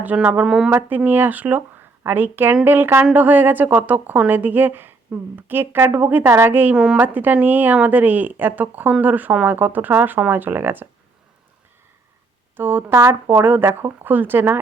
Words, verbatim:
তার জন্য আবার মোমবাতি নিয়ে আসলো। আর এই ক্যান্ডেল কাণ্ড হয়ে গেছে কতক্ষণ, এদিকে কেক কাটবো কি তার আগে এই মোমবাতিটা নিয়েই আমাদের এই এতক্ষণ ধরে সময় কতটা সময় চলে গেছে। তো তারপরেও দেখো খুলছে না।